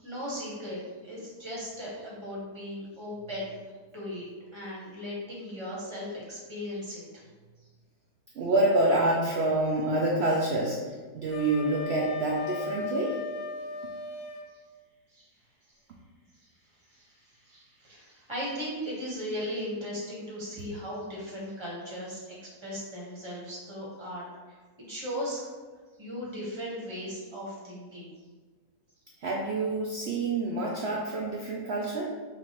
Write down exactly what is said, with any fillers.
No secret. It's just uh, about being open to it and letting yourself experience it. What about art from other cultures? Do you look at that differently? I think it is really interesting to see how different cultures express themselves through art. It shows you different ways of thinking. Have you seen much art from different culture?